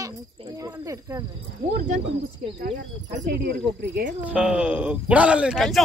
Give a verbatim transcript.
ಮೂರು ಜನ ತುಂಬಿಸ್ಕೇಳ್ರಿ. ಆ ಸೈಡ್ ಒಬ್ರಿಗೆ